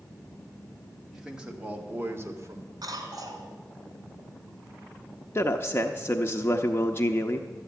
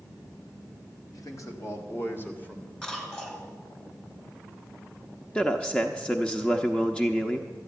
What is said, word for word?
He thinks that while boys are from... Shut up, Seth, said Missus Leffingwell genially.